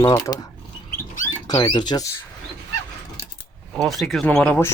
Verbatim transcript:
Altına kaydıracağız. on sekiz numara boş.